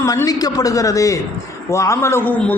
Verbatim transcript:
மன்னிக்கப்படுகிறது. வ அமலுஹு